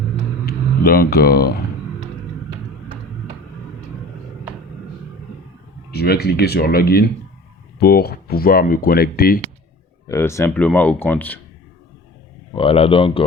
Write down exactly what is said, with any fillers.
Donc, euh, je vais cliquer sur Login pour pouvoir me connecter euh, simplement au compte. Voilà, donc...